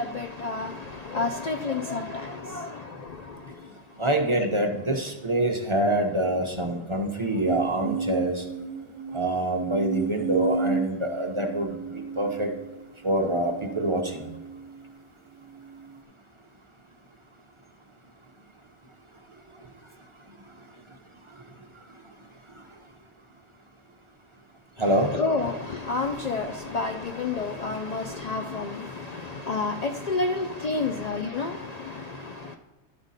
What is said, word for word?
a bit uh, uh, stifling sometimes. I get that this place had uh, some comfy uh, armchairs uh, by the window, and uh, that would be perfect for uh, people watching. Hello? Oh, armchairs by the window. I must have one. Uh, it's the little things, uh, you know.